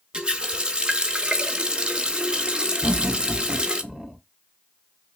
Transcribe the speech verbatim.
(no speech)